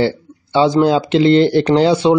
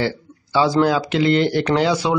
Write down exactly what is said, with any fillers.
आज मैं आपके लिए एक नया सोल्ड